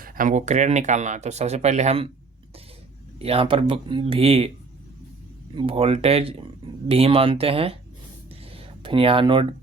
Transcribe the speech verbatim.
हमको क्रेड निकालना है। तो सबसे पहले हम यहाँ पर भी वोल्टेज भी मानते हैं, फिर यहाँ नोड